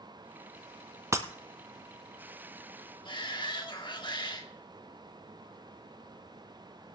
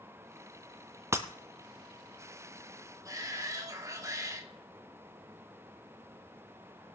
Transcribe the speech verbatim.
(no speech)